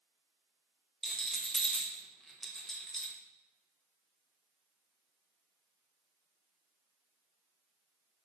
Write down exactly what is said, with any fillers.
(no speech)